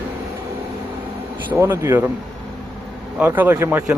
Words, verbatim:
İşte onu diyorum. Arkadaki makine